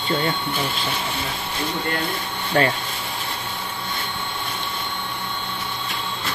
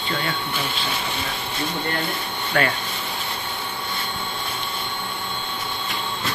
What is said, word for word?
Chưa nhá, đây sản phẩm này. Đây à?